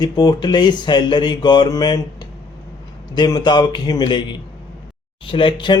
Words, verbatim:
ਦੀ post ਲਈ salary government ਦੇ ਮੁਤਾਬਕ ਹੀ ਮਿਲੇਗੀ। ਸਿਲੈਕਸ਼ਨ